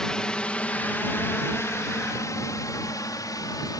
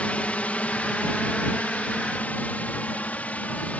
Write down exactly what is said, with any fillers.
(no speech)